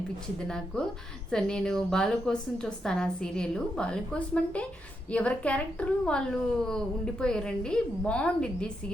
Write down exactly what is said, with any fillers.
అనిపించింది నాకు. సో నేను బాలు కోసం చూస్తాను ఆ సీరియల్. బాలు కోసం అంటే ఎవరి క్యారెక్టర్లు వాళ్ళు ఉండిపోయారండి, బాగుండిద్ది సీరియల్.